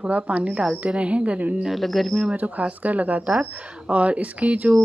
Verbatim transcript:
थोड़ा पानी डालते रहें। गर्मी गर्मियों में तो खासकर लगातार। और इसकी जो